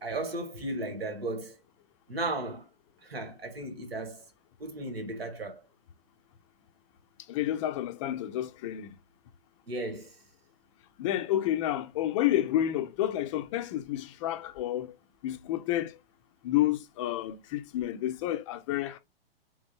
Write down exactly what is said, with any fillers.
I also feel like that, but now I think it has put me in a better track. Okay, you just have to understand to just training. Yes. Then okay now, um, when you were growing up, just like some persons mistrack or misquoted those uh treatment, they saw it as very